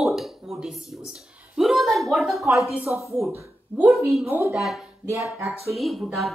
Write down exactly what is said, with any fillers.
wood. Wood is used. You know that what the qualities of wood? Wood, we know that they are actually, wood are